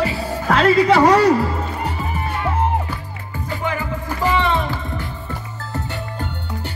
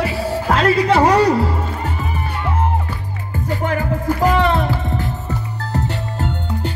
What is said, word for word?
Tali di kahong. Sa para pagsupa.